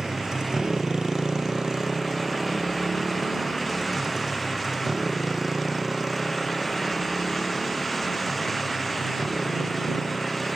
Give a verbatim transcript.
(no speech)